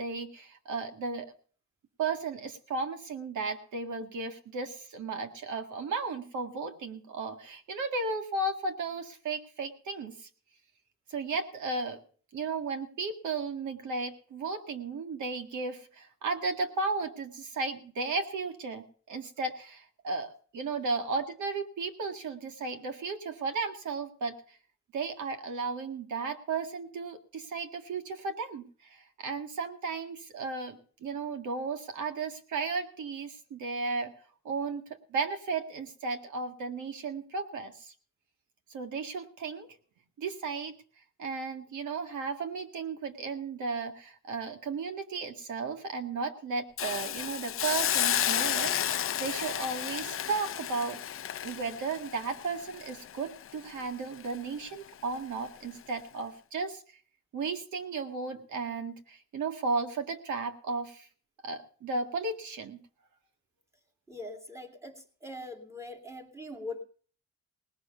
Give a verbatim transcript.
they uh, the person is promising that they will give this much of amount for voting, or you know they will fall for those fake fake things. So yet, uh, you know, when people neglect voting, they give other the power to decide their future. Instead, uh, you know, the ordinary people should decide the future for themselves, but they are allowing that person to decide the future for them. And sometimes, uh, you know, those others' priorities their own benefit instead of the nation progress. So they should think, decide, and you know have a meeting within the uh, community itself, and not let the you know the persons know. They should always talk about whether that person is good to handle the nation or not, instead of just wasting your vote and you know fall for the trap of uh, the politician. Yes, like it's uh, where every vote